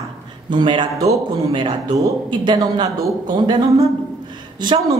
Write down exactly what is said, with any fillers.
numerador com numerador e denominador com denominador. Já o